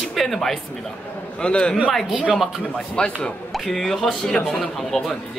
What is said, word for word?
씹에는 맛있습니다. 근데 정말 기가 막히는 맛이에요. 맛있어요. 그 허쉬를 먹는 방법은 이제